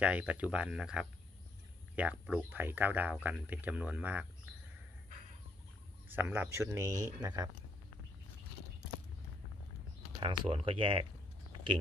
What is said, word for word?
ใจปัจจุบันนะครับอยากปลูกไผ่เก้าดาวกันเป็นจำนวนมากสำหรับชุดนี้นะครับทางสวนก็แยก